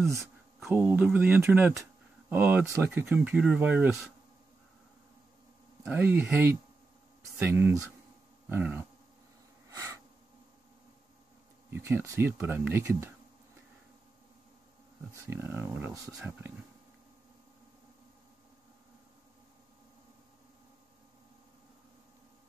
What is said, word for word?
is cold over the internet. Oh, it's like a computer virus. I hate things. I don't know. You can't see it, but I'm naked. Let's see now what else is happening.